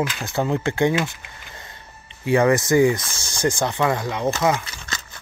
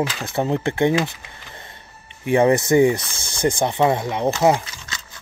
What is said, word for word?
están muy pequeños y a veces se zafa la hoja